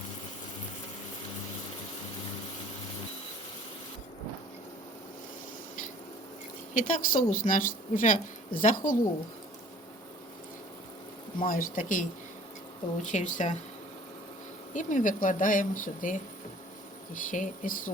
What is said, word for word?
І так соус наш вже захолов. Майже такий получився. І ми викладаємо сюди ще і соус.